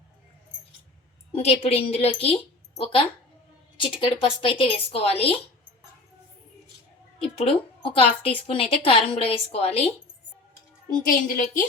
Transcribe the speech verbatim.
ఇంకా ఇప్పుడు ఇందులోకి ఒక చిటికెడు పసుపు అయితే వేసుకోవాలి. ఇప్పుడు ఒక హాఫ్ టీ స్పూన్ అయితే కారం కూడా వేసుకోవాలి. ఇంకా ఇందులోకి